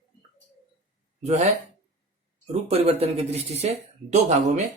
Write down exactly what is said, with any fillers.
जो है रूप परिवर्तन की दृष्टि से दो भागों में